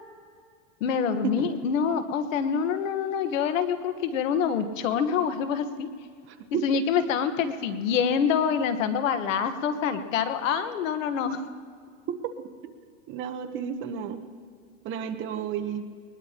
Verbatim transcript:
¿Me dormí? No, o sea, no, no, no, no, no, yo era yo creo que yo era una buchona o algo así, y soñé que me estaban persiguiendo y lanzando balazos al carro. Ay, no, no, no. No, tienes una, una mente muy